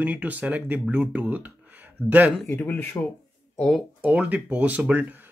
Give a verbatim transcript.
you need to select the Bluetooth. Then it will show all, all the possible